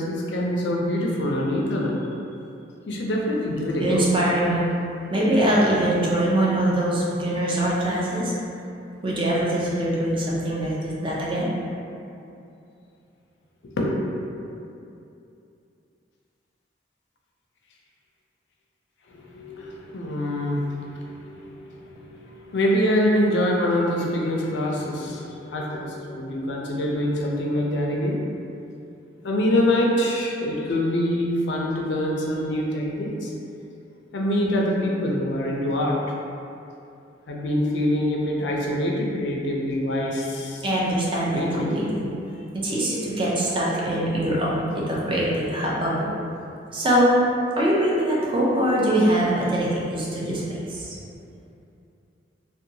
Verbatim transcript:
It's getting so beautiful in Italy. You should definitely give it a You go. inspire me. Maybe I'll even join one of those beginners art classes. Would you ever consider doing something like this, that again? Mm, maybe I'll join one of those beginners classes, art classes. Would you consider doing something like that again? I mean, I might. It could be fun to learn some new techniques and meet other people who are into art. I've been feeling a bit isolated creatively wise I understand that lately. completely. It's easy to get stuck in your own little creative hub bubble. So, are you painting at home or do you have a dedicated studio space?